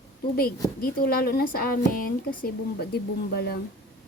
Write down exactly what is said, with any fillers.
tubig. Dito lalo na sa amin kasi bumba, di bumba lang.